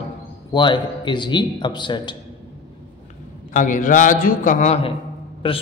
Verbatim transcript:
Why is he upset? आगे, राजू कहाँ है?